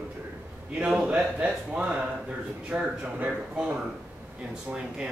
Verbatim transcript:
You know, that that's why there's a church on every corner in Saline County.